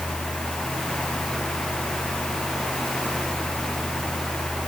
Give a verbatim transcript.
(no speech)